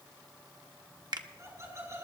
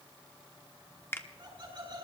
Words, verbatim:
(no speech)